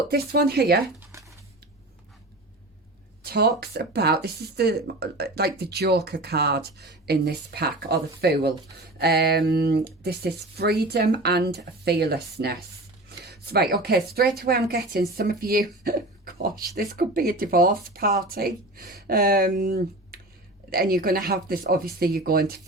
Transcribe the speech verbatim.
This one here talks about, this is the like the Joker card in this pack, or the Fool. Um, this is freedom and fearlessness. So, right, okay, straight away I'm getting some of you, gosh, this could be a divorce party. Um, and you're going to have this, obviously you're going to